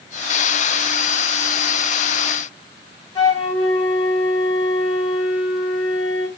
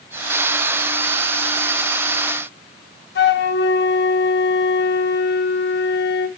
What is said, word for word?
(no speech)